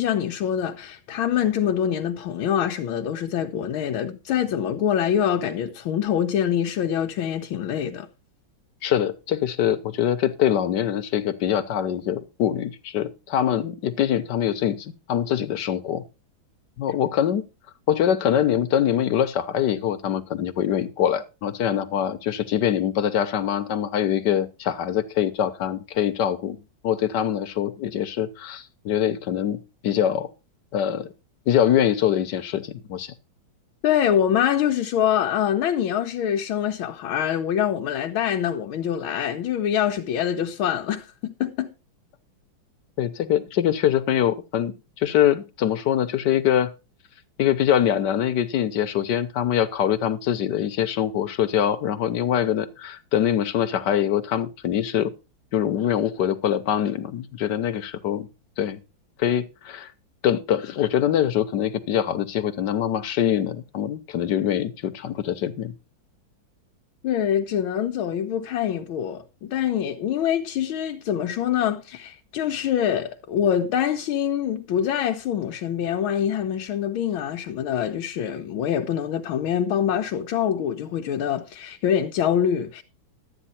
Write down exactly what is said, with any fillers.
像你说的，他们这么多年的朋友啊什么的都是在国内的，再怎么过来又要感觉从头建立社交圈也挺累的。是的，这个是我觉得这对老年人是一个比较大的一个顾虑，就是他们也毕竟他们有自己他们自己的生活。我我可能我觉得可能你们等你们有了小孩以后，他们可能就会愿意过来。然后这样的话，就是即便你们不在家上班，他们还有一个小孩子可以照看，可以照顾。我对他们来说，也是我觉得可能比较呃比较愿意做的一件事情。我想，对，我妈就是说，呃，那你要是生了小孩儿，我让我们来带，那我们就来，就要是别的就算了。对这个这个确实很有很就是怎么说呢，就是一个一个比较两难的一个境界。首先，他们要考虑他们自己的一些生活社交，然后另外一个呢，等你们生了小孩以后，他们肯定是就是无怨无悔的过来帮你们。我觉得那个时候，对，可以等等，我觉得那个时候可能一个比较好的机会，等他慢慢适应了，他们可能就愿意就常住在这边。是，只能走一步看一步。但也因为其实怎么说呢，就是我担心不在父母身边，万一他们生个病啊什么的，就是我也不能在旁边帮把手照顾，就会觉得有点焦虑。